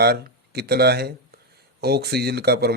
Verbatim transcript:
are कितना है, oxygen का परमाणु